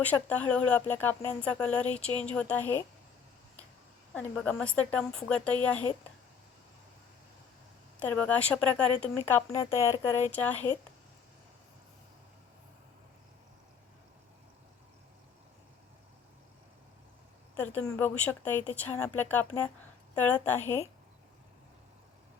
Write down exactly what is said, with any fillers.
बघू शकता हळूहळू आपल्या कापण्यांचा कलरही चेंज होत आहे आणि बघा मस्त टम फुगतही आहेत. तर बघा अशा प्रकारे तुम्ही कापण्या तयार करायच्या आहेत. तर तुम्ही बघू शकता इथे छान आपल्या कापण्या तळत आहे.